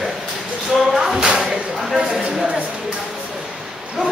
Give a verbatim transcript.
So,